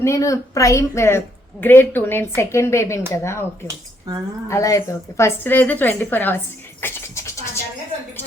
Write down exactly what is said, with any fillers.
నేను prime grade two, నేను second బేబీని కదా. ఓకే అలా అయితే ఓకే. ఫస్ట్ అయితే ట్వంటీ ఫోర్ అవర్స్